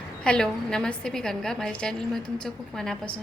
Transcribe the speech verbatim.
Hello नमस्ते, मी गंगा. माझ्या चॅनलमध्ये तुमचं खूप मनापासून